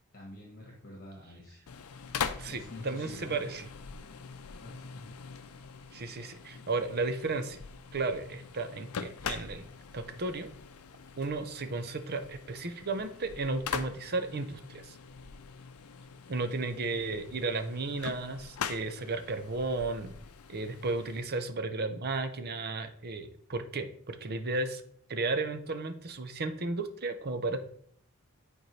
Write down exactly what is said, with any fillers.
También me recuerda a ese. Sí, Es un también se posible parece. ejemplo. Sí, sí, sí. Ahora, la diferencia clave está en que en el Factorio uno se concentra específicamente en automatizar industrias. Uno tiene que ir a las minas, eh, sacar carbón, eh, después utiliza eso para crear máquinas. Eh, ¿por qué? Porque la idea es crear eventualmente suficiente industria como para